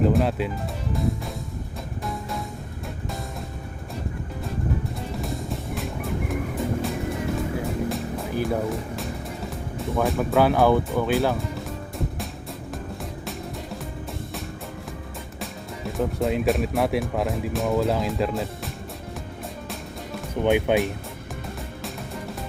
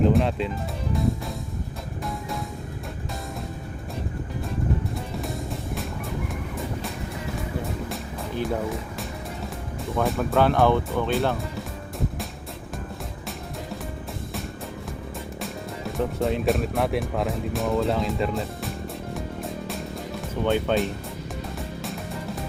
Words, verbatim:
ilaw natin. Ayan, mga ilaw. So kahit mag brown out, okay lang. Ito sa internet natin para hindi mawawala ang internet. So wifi.